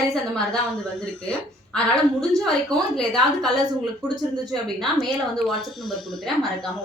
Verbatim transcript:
அந்த மாதிரி தான் வந்து வந்திருக்கு. அதனால முடிஞ்ச வரைக்கும் இதுல ஏதாவது கலர்ஸ் உங்களுக்கு பிடிச்சிருந்துச்சு அப்படின்னா மேல வந்து வாட்ஸ்அப் நம்பர் கொடுக்குறேன், மறக்காம